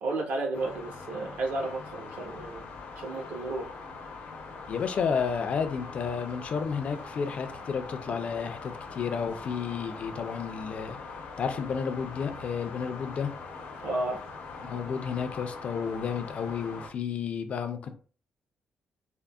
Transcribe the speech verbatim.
هقول لك عليها دلوقتي، بس عايز اعرف اكتر عشان عشان ممكن نروح. يا باشا عادي، انت من شرم هناك في رحلات كتيرة بتطلع لحتت كتيرة، وفي طبعا ال- انت عارف البنانا بوت ده، آه، البنانا بوت ده اه. موجود هناك يا اسطى وجامد قوي. وفي بقى ممكن